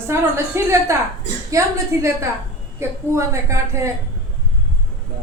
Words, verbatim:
સારો નથી લેતા. કેમ નથી લેતા કે કૂવાને કાંઠે